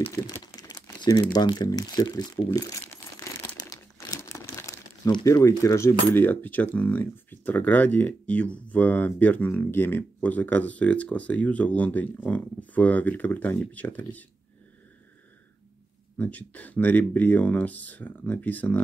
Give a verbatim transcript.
всеми банками всех республик. Но первые тиражи были отпечатаны в Петрограде и в Бирмингеме по заказу Советского Союза. В Лондоне, в Великобритании печатались. Значит, на ребре у нас написано